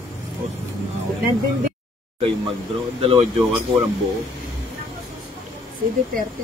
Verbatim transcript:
Nandun din. Kayong mag-draw. Dalawa joker ko walang buo. Si Duterte.